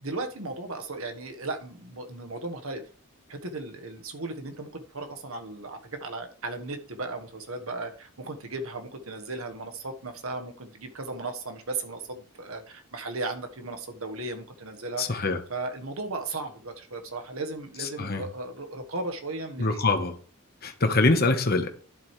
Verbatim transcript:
دلوقتي الموضوع بقى ص يعني لأ م الموضوع مختلف، حتّة ال السهولة إن أنت ممكن تتفرّج أصلًا على ال على حاجات على على النت بقى مسلسلات بقى ممكن تجيبها، ممكن تنزّلها، المنصات نفْسها ممكن تجيب كذا منصة مش بس منصات آآ محلية عندك، في منصات دولية ممكن تنزّلها، صحيح. فالموضوع بقى صعب دلوقتي شوية بصراحة، لازم لازم ر صحيح. ر رقابة شوية من ال رقابة. طَب خلّيني أسألك سؤال